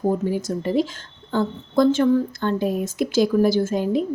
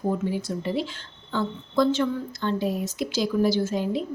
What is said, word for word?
Four minutes ఉంటుంది. కొంచెం అంటే స్కిప్ చేయకుండా చూసేయండి.